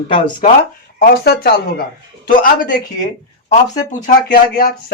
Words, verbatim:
घंटा उसका औसत चाल होगा। तो अब देखिए आपसे पूछा क्या गया,